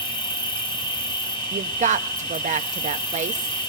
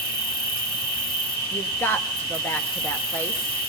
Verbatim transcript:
You've got to go back to that place.